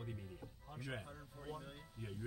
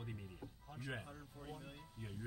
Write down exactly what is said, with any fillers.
forty million 元， one hundred forty million 也约。